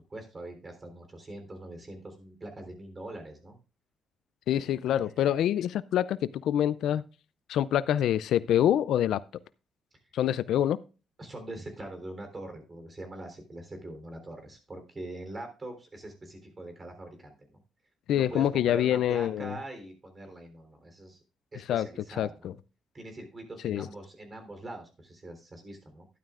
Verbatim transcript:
supuesto, ahí gastan ochocientos novecientos placas de mil dólares, ¿no? Sí, sí, claro. Pero ahí esas placas que tú comentas, ¿son placas de C P U o de laptop? Son de C P U, ¿no? Son de ese, claro, de una torre, lo que se llama la, C- la C P U, no la torres, porque en laptops es específico de cada fabricante, ¿no? Sí, No es puedes como que ya comprar una viene. placa y ponerla y no, no, esa es Exacto, especializada, ¿no? exacto. Tiene circuitos en Sí. ambos, en ambos lados, pues si has, si has visto, ¿no?